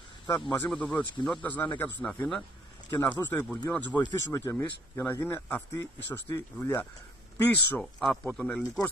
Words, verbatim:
Θα μαζί με τον πρόεδρο της κοινότητας να είναι κάτω στην Αθήνα και να έρθουν στο Υπουργείο να τους βοηθήσουμε κι εμείς για να γίνει αυτή η σωστή δουλειά. Πίσω από τον ελληνικό